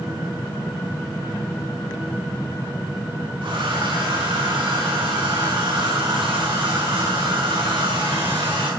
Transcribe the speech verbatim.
(no speech)